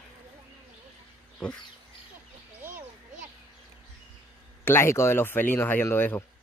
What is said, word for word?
Uf. Clásico de los felinos haciendo eso.